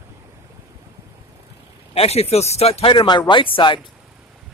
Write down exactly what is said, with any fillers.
Actually, it feels st- tighter on my right side.